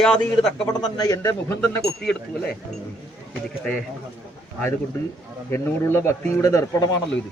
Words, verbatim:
മര്യാദയുടെ തക്കവണ്ണം തന്നെ എൻ്റെ മുഖം തന്നെ കൊത്തിയെടുത്തു അല്ലേ? ഇരിക്കട്ടെ. ആയതുകൊണ്ട് എന്നോടുള്ള ഭക്തിയുടെ ദർപ്പണമാണല്ലോ ഇത്.